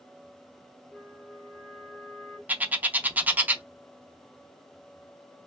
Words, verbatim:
(no speech)